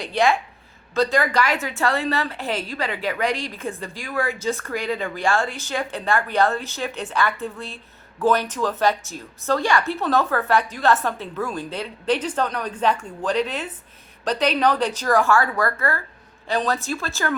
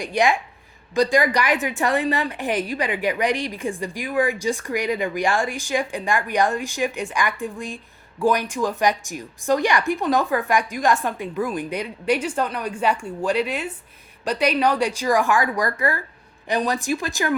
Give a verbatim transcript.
it yet, but their guides are telling them, hey, you better get ready because the viewer just created a reality shift, and that reality shift is actively going to affect you. So yeah, people know for a fact you got something brewing. They they just don't know exactly what it is, but they know that you're a hard worker, and once you put your